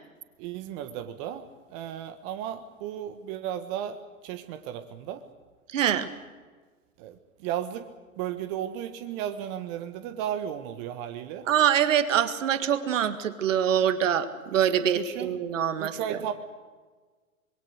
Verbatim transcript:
İzmir'de bu da. Ee, ama bu biraz daha Çeşme tarafında. He. Yazlık bölgede olduğu için yaz dönemlerinde de daha yoğun oluyor haliyle. Aa evet, aslında çok mantıklı orada böyle bir etkinliğin Kışın üç ay olması. tam